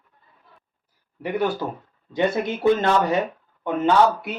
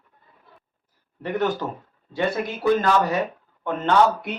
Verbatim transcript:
देखिए दोस्तों, जैसे कि कोई नाव है और नाव की